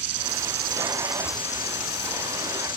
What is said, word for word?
(no speech)